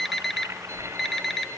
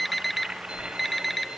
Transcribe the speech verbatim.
(no speech)